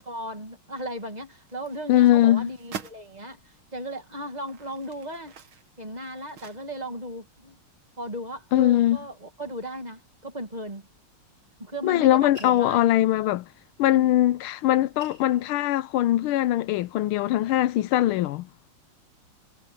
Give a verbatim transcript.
กรอะไรแบบเนี้ยแล้วเรื่องนี้เขาบอกว่าดีอะไรอย่างเงี้ยจันก็เลยอ่ะลองลองดูก็เห็นนานแล้วแต่ก็เลยลองดูพอดูว่าเออก็ก็ดูได้นะก็เพลินๆเพื่อไม่แล้วมันเอาอะไรมาแบบมันมันต้องมันฆ่าคนเพื่อนางเอกคนเดียวทั้งห้าซีซั่นเลยเหรอ